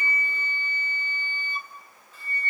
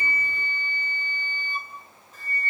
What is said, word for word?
(no speech)